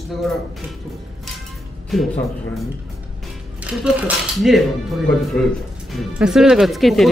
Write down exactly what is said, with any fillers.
だからちょっと手を触ってからね。そうすると見ればこうやって取れるじゃん。それだからつけてる。